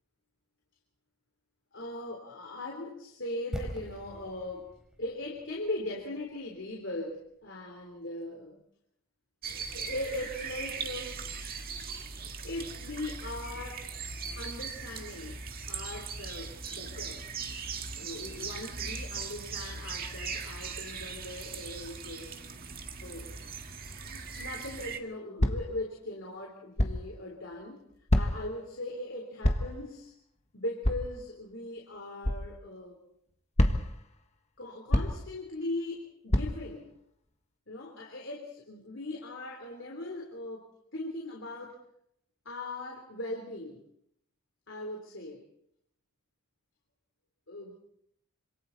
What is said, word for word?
Uh, I would say that, you know, uh, it, it can be definitely rebuilt, and uh, it, it's like uh, if we are understanding ourselves better. You know, once we understand ourselves, I think then we're able to. So nothing is, you know, whi- which cannot be uh, done. I, I would say it happens because we are. Uh, co- constantly giving, you know, uh, it's we are uh, never uh, thinking about our well-being, I would say. Uh,